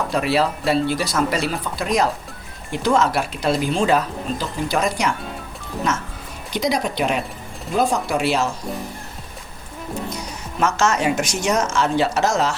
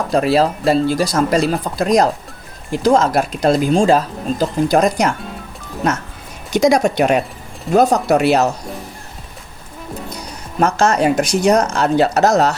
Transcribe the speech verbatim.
faktorial dan juga sampai lima faktorial. Itu agar kita lebih mudah untuk mencoretnya. Nah, kita dapat coret dua faktorial. Maka yang tersisa adalah